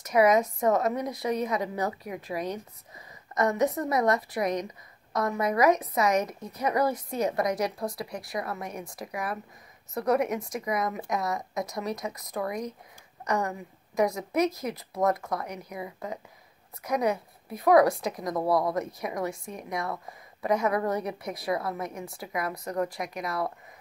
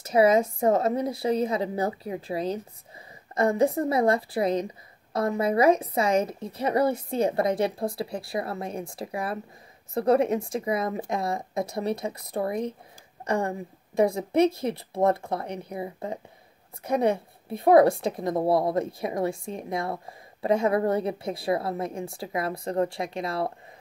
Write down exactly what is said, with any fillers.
Tara, so I'm going to show you how to milk your drains. Um, this is my left drain. On my right side, you can't really see it, but I did post a picture on my Instagram. So go to Instagram at a tummy tuck story. Um, there's a big, huge blood clot in here, but it's kind of, before it was sticking to the wall, but you can't really see it now. But I have a really good picture on my Instagram, so go check it out.